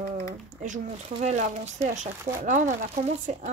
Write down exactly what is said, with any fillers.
Euh, et je vous montrerai l'avancée à chaque fois. Là, on en a commencé un.